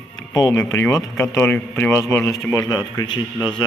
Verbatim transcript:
полный привод, который при возможности можно отключить назад.